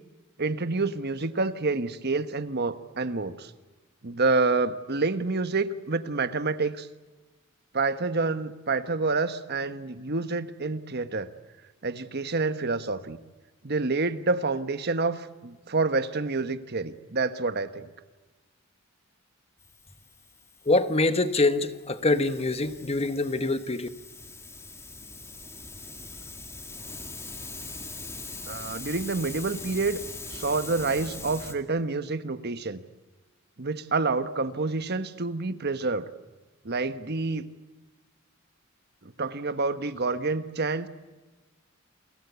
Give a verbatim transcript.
introduced musical theory, scales, and, mo- and modes. The linked music with mathematics, Pythagon, Pythagoras, and used it in theater, education, and philosophy. They laid the foundation of for Western music theory. That's what I think. What major change occurred in music during the medieval period? Uh, during the medieval period, saw the rise of written music notation, which allowed compositions to be preserved, like the talking about the Gorgon chant